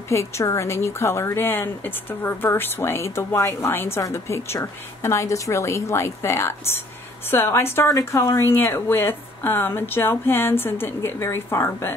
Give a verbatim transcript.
picture and then you color it in. It's the reverse way. The white lines are the picture, and I just really like that. So I started coloring it with um, gel pens and didn't get very far, but